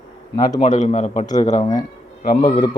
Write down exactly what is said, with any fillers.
நாட்டு மாடுகள் மேலே பற்று இருக்கிறவங்க ரொம்ப விருப்பம்